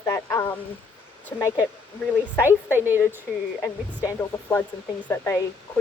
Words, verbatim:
that um, to make it really safe, they needed to, and withstand all the floods and things that they could